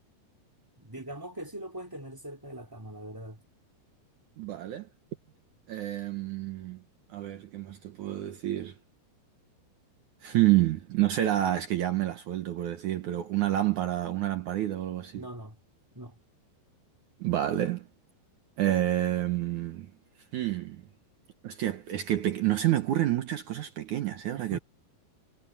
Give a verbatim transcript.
Digamos que sí lo puedes tener cerca de la cama, la verdad. Vale. Em, a ver, ¿qué más te puedo decir? Hmm, no será, es que ya me la suelto por decir, pero una lámpara, una lamparita o algo así. No, no, no. Vale. Em, hmm, Hostia, es que pe- no se me ocurren muchas cosas pequeñas, ¿eh? Ahora que